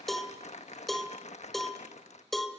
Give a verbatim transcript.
(no speech)